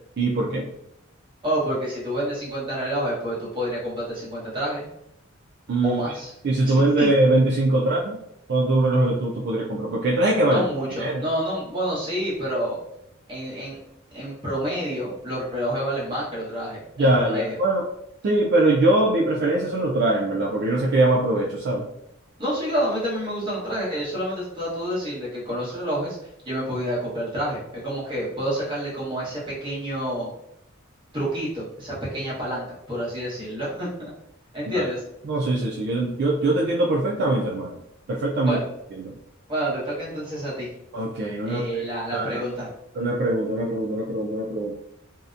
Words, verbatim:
¿Y por qué? Oh, porque si tú vendes cincuenta relojes, pues tú podrías comprarte cincuenta trajes o Mm, más. y si tú vendes veinticinco trajes, ¿cuánto reloj tú, tú podrías comprar? Porque trajes que No valen mucho. dinero. No, no, bueno, sí, pero en, en, en promedio los relojes valen más que los trajes. En Ya, ya. promedio. Bueno, sí, pero yo, mi preferencia son los trajes, en verdad, porque yo no sé qué llama provecho, ¿sabes? No, sí, claro, a mí también me gustan los trajes, que yo solamente trato de decir de que con los relojes yo me podía comprar traje. Es como que puedo sacarle como ese pequeño truquito, esa pequeña palanca, por así decirlo. Ya. ¿Entiendes? No, sí, sí, sí. Yo, yo, yo te entiendo perfectamente, hermano. Perfectamente Bueno, te entiendo. bueno, te toca entonces a ti Ok, una, eh, la, la ah, pregunta. una pregunta, una pregunta, una pregunta, una pregunta.